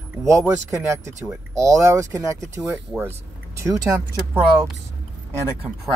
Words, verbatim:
What was connected to it? All that was connected to it was two temperature probes and a compressor.